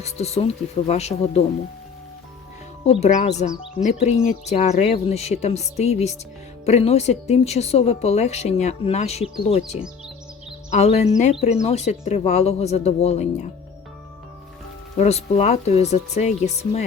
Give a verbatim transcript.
стосунків і вашого дому. Образа, неприйняття, ревнощі та мстивість приносять тимчасове полегшення нашій плоті, але не приносять тривалого задоволення. Розплатою за це є смерть.